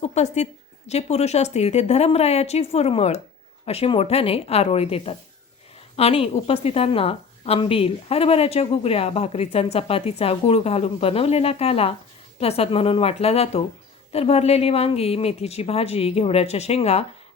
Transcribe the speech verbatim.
उपस्थित जे पुरुष असतील ते धर्मरायाची फुरमळ अशी मोठ्याने आरोळी देतात आणि उपस्थितांना आंबील, हरभऱ्याच्या घुगऱ्या, भाकरीचा चपातीचा गूळ घालून बनवलेला काला प्रसाद म्हणून वाटला जातो. तर भरलेली वांगी, मेथीची भाजी, घेवड्याच्या शेंगा